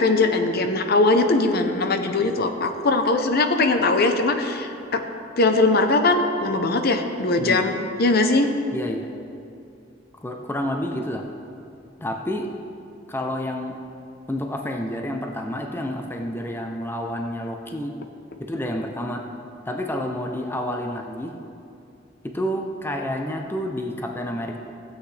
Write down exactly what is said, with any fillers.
Avenger Endgame. Nah, awalnya tuh gimana? Nama judulnya tuh apa? Aku kurang tahu. Sebenarnya aku pengen tahu ya, cuma eh, film-film Marvel kan lama banget ya, dua jam. Ya nggak sih? Iya, iya. Kurang lebih gitu lah. Tapi kalau yang untuk Avenger yang pertama itu yang Avenger yang melawannya Loki itu udah yang pertama. Tapi kalau mau diawalin lagi itu kayaknya tuh di Captain America.